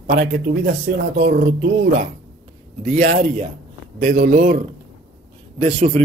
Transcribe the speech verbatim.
para que tu vida sea una tortura diaria de dolor, de sufrimiento.